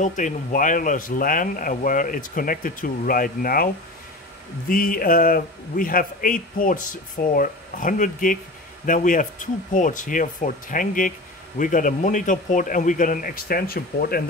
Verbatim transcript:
built-in wireless LAN uh, where it's connected to right now. The uh, we have eight ports for one hundred gig. Then we have two ports here for ten gig. We got a monitor port and we got an extension port, and